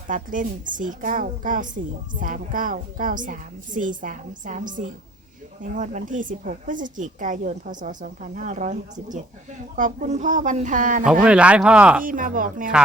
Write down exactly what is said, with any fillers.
ตัดเล่นสี่เก้าเก้าสี่สามเก้าเก้าสามสี่สามสามสี่ในงวดวันที่สิบหกพฤศจิกายนพศสองพันห้าร้อยหกสิบเจ็ดขอบคุณพ่อบรรทานะคะขอบคุณหลายพ่อที่มาบอกแนว